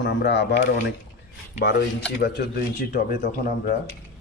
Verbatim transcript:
আমরা আবার অনেক বারো ইঞ্চি বা চোদ্দো ইঞ্চি টবে তখন আমরা